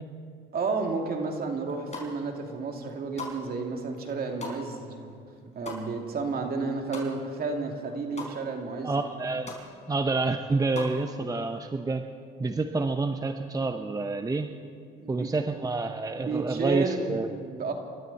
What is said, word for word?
اه ممكن مثلا نروح في مناطق في مصر حلوة جدا زي مثلا شارع المعز. آه، بيتسمى عندنا هنا خالد خالد الخليلي شارع اه المعز. اه آه، ده ده يا اسطى ده مشهور جامد، بالذات في رمضان مش عارف اتشهر آه، ليه، ومن ساعة ما الر- الرئيس بيتشال بأكتر